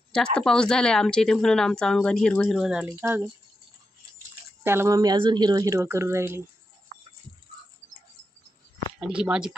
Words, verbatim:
जास्त पाऊस झालाय आमच्या इथे म्हणून आमचं अंगण हिरवं हिरवं झालंय का ग त्याला मम्मी अजून हिरवं हिरवं करू राहिली आणि ही माझी